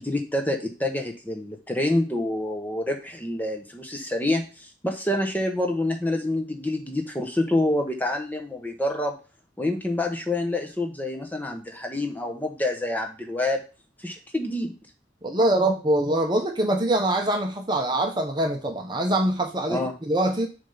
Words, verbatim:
كتير اتت- اتجهت للترند و- وربح ال- الفلوس السريع. بس انا شايف برضو ان احنا لازم ندي الجيل الجديد فرصته، وهو بيتعلم وبيجرب. ويمكن بعد شوية نلاقي صوت زي مثلا عبد الحليم، او مبدع زي عبد الوهاب في شكل جديد. والله يا رب. والله بقول لك إيه، ما تيجي، انا عايز اعمل حفله على، عارف انغامي طبعا، عايز اعمل حفله عليك اه. دلوقتي.